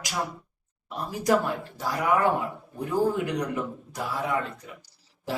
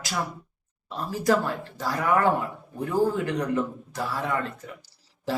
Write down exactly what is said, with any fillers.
ഭക്ഷണം അമിതമായിട്ട് ധാരാളമാണ്. ഓരോ വീടുകളിലും ധാരാളിത്തരം